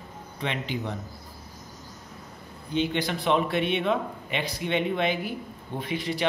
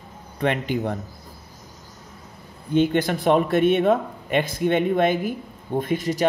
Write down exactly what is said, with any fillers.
Twenty one. ये equation solve करिएगा, x की वैल्यू आएगी वो फिक्स्ड चार्ज